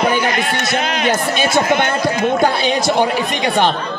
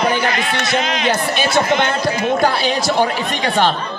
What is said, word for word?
पड़ेगा decision. Yes, as of the bat, मोटा as और इसी के साथ